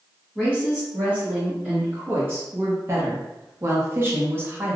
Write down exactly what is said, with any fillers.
Races, wrestling, and quoits were better, while fishing was highly